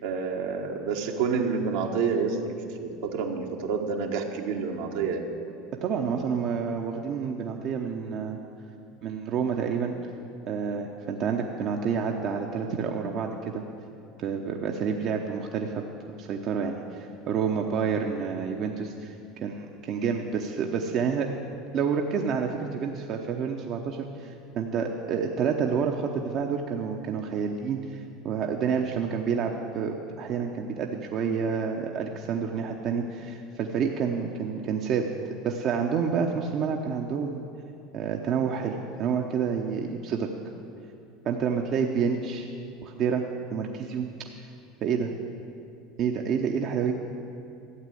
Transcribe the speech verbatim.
آه، بس كون ان ابن عطيه يذكر في فتره من الفترات ده نجاح كبير لابن عطيه يعني. طبعا هو اصلا هم واخدين بن عطيه من من روما تقريبا. آه، فانت عندك بن عطيه عدى على ثلاث فرق ورا بعض كده ب- ب- باساليب لعب مختلفه بسيطره يعني. روما، بايرن، آه، يوفنتوس. كان كان جامد. بس بس يعني لو ركزنا على فكره يوفنتوس في في ألفين وسبعتاشر، فانت الثلاثه اللي ورا في خط الدفاع دول كانوا كانوا خياليين. وداني مش لما كان بيلعب آه، احيانا كان بيتقدم شويه، الكسندر الناحيه التانيه. فالفريق كان كان كان ثابت. بس عندهم بقى في نص الملعب كان عندهم آه، تنوع حلو، تنوع كده ي- يبسطك. فانت لما تلاقي بيانيتش وخديرة وماركيزيو، فايه ده؟ ايه ده؟ ايه ده؟ ايه الحلاوه